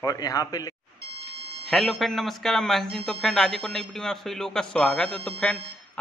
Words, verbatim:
और यहाँ पे हेलो फ्रेंड, नमस्कार, मैं महेश सिंह। तो फ्रेंड आज एक और नई वीडियो में आप सभी लोगों का स्वागत है। तो फ्रेंड